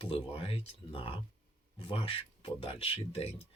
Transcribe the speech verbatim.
впливають на ваш подальший день.